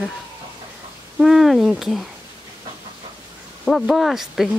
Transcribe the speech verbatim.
Маленькие. Лобастые.